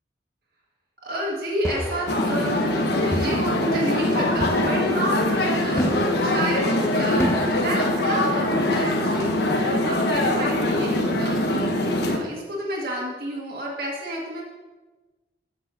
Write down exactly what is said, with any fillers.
अ, जी ऐसा अ, ये तो मुझे नहीं पता बट हाँ, शायद शायद अ, लंबा होता है इसका वही अ, इसको तो मैं जानती हूँ और पैसे हैं तो मैं